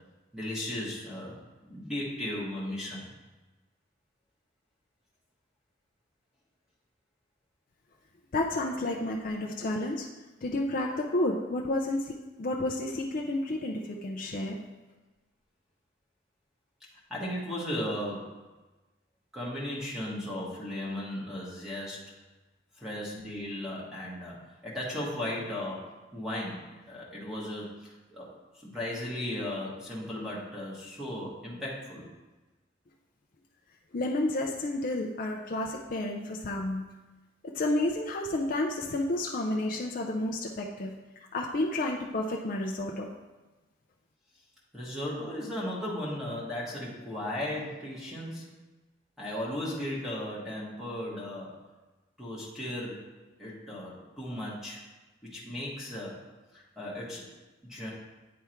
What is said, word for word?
delicious uh, addictive mission. That sounds like my kind of challenge. Did you crack the code? What was in se- what was the secret ingredient if you can share? I think it was a combinations of lemon uh, zest, fresh dill, uh, and uh, a touch of white uh, wine. Uh, it was uh, uh, surprisingly uh, simple but uh, so impactful. Lemon zest and dill are a classic pairing for salmon. It's amazing how sometimes the simplest combinations are the most effective. I've been trying to perfect my risotto. Risotto is another one uh, that's required patience. I always get uh, tempered uh, to stir it uh, too much, which makes uh, uh, its